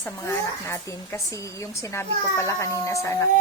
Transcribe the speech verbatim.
sa mga anak natin. Kasi yung sinabi ko pala kanina sa anak